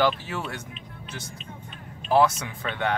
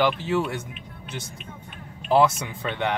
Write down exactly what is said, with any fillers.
W is just awesome for that.